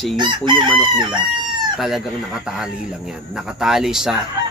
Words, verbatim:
Yun po yung manok nila, talagang nakatali lang yan. Nakatali sa